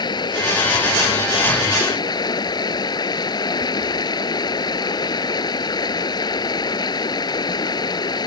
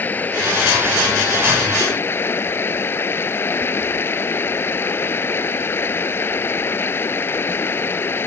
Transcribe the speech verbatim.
(no speech)